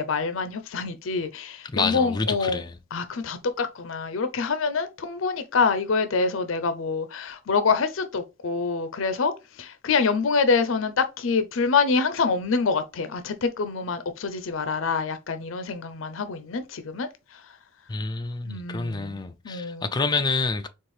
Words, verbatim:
말만 협상이지 맞아, 인공 우리도 어 그래. 아 그럼 다 똑같구나. 요렇게 하면은 통 보니까 이거에 대해서 내가 뭐 뭐라고 할 수도 없고 그래서 그냥 연봉에 대해서는 딱히 불만이 항상 없는 것 같아. 아 재택근무만 없어지지 말아라. 약간 이런 생각만 하고 있는 지금은. 음, 음, 그렇네. 아, 음, 그러면은